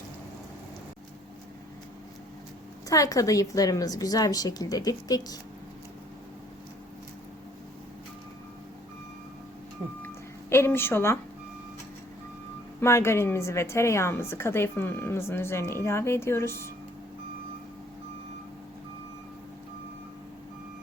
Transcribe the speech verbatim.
Tel kadayıflarımızı güzel bir şekilde diktik. Erimiş olan margarinimizi ve tereyağımızı kadayıfımızın üzerine ilave ediyoruz.